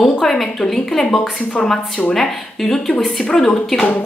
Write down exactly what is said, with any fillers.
Comunque vi metto il link nel box informazione di tutti questi prodotti. Comunque